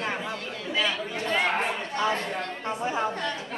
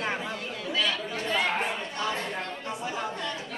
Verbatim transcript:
Không, không phải không.